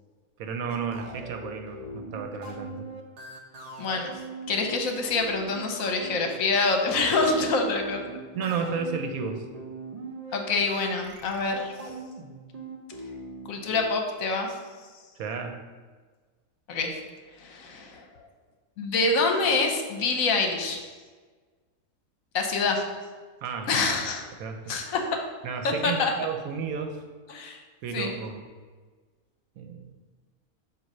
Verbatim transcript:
Pero no, no, la fecha por ahí no, no estaba tan atento. Bueno, ¿querés que yo te siga preguntando sobre geografía o te pregunto otra cosa? No, no, esta vez elegí vos. Ok, bueno, a ver. ¿Cultura pop te va? Ya. Ok. ¿De dónde es Billie Eilish? La ciudad. Ah, gracias. No, sé que es de Estados Unidos, pero... Sí.